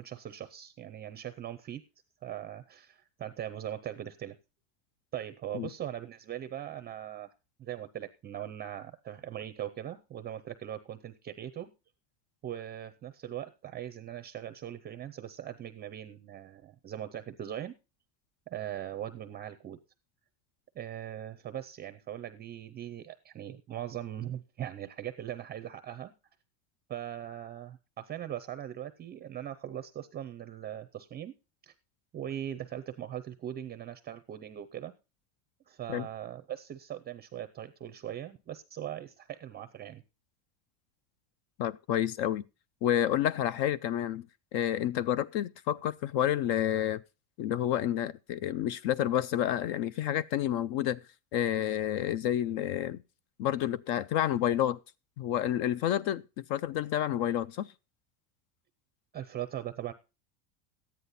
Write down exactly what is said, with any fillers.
شخص لشخص، يعني انا شايف ان هو مفيد. ف... فانت زي ما قلت لك بتختلف. طيب هو مم. بصوا، انا بالنسبه لي بقى، انا زي ما قلت لك ان قلنا امريكا وكده، وزي ما قلت لك اللي هو الكونتنت كريتور، وفي نفس الوقت عايز ان انا اشتغل شغل فريلانس، بس ادمج ما بين آه، زي ما قلت لك الديزاين، آه، وادمج معاه الكود. آه، فبس يعني فاقول لك دي دي يعني معظم يعني الحاجات اللي انا عايز احققها. فعارفين انا بسعى لها دلوقتي ان انا خلصت اصلا التصميم، ودخلت في مرحله الكودينج ان انا اشتغل كودينج وكده. حلو. فبس لسه قدامي شويه، الطريق طويل شويه، بس هو يستحق المعافره يعني. طب كويس قوي. واقول لك على حاجه كمان، آه، انت جربت تفكر في حوار ال- اللي هو ان ت- مش فلاتر بس بقى، يعني في حاجات تانية موجوده، آه، زي ال- برضو اللي بتاع تبع الموبايلات. هو ال- الفلاتر ده الفلاتر ده اللي تبع الموبايلات، صح؟ الفلاتر ده طبعا